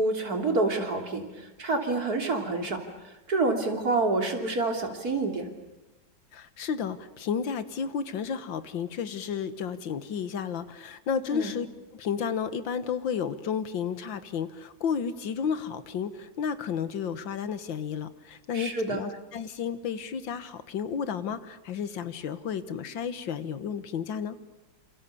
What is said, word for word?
全部都是好评，差评很少很少。这种情况我是不是要小心一点？是的，评价几乎全是好评，确实是就要警惕一下了。那真实嗯，评价呢，一般都会有中评、差评，过于集中的好评，那可能就有刷单的嫌疑了。那你主要是是的。担心被虚假好评误导吗？还是想学会怎么筛选有用的评价呢？